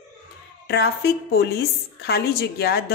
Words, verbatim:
traffic police ખાલી જગ્યા